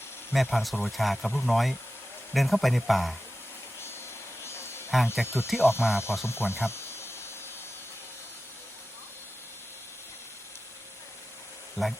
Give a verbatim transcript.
แม่พันธุ์โซโลชากับลูกน้อยเดินเข้าไปในป่าห่างจากจุดที่ออกมาพอสมควรครับหลัง